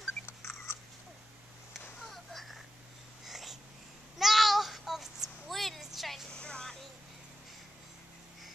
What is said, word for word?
Now a squid is trying to draw in.